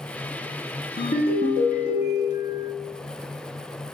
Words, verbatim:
(no speech)